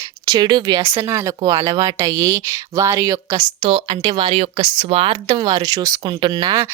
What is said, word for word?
చెడు వ్యసనాలకు అలవాటయ్యి వారి యొక్క స్తో అంటే వారి యొక్క స్వార్థం వారు చూసుకుంటున్నా